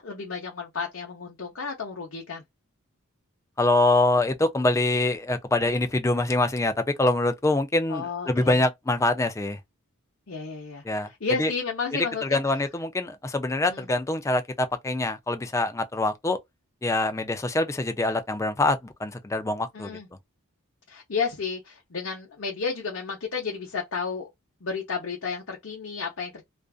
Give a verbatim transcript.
Lebih banyak manfaat yang menguntungkan atau merugikan? Kalau itu kembali, eee, kepada individu masing-masing ya, tapi kalau menurutku mungkin Oh, lebih iya iya. banyak manfaatnya sih. Iya iya iya. Ya, Iya jadi sih, memang sih jadi maksudnya ketergantungan itu mungkin, eee, sebenarnya mhm. tergantung cara kita pakainya. Kalau bisa ngatur waktu, ya media sosial bisa jadi alat yang bermanfaat, bukan sekedar buang waktu, Mhm. gitu. Iya sih, dengan media juga memang kita jadi bisa tahu berita-berita yang terkini, apa yang ter